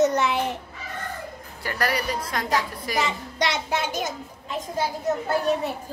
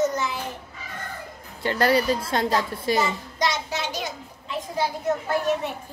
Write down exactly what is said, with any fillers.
चल डर गए थे शांत से दादी ऐसे दादी के ऊपर ये बैठी